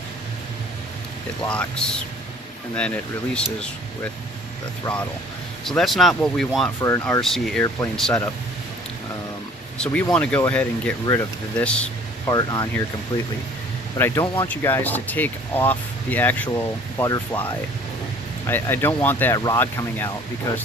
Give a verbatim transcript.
it locks, and then it releases with the throttle. So that's not what we want for an R C airplane setup. Um, so we want to go ahead and get rid of this part on here completely. But I don't want you guys to take off the actual butterfly. I, I don't want that rod coming out, because